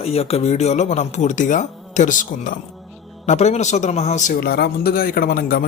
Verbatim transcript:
ఈ యొక్క వీడియోలో మనం పూర్తిగా తెలుసుకుందాం. నా ప్రియమైన సోదర మహాశివులారా, ముందుగా ఇక్కడ మనం గమని